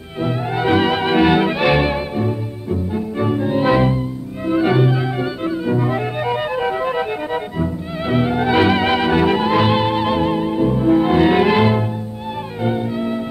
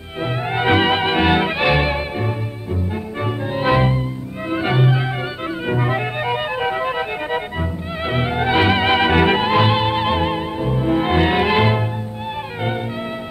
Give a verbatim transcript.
(no speech)